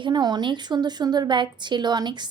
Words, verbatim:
এখানে অনেক সুন্দর সুন্দর ব্যাগ ছিল, অনেক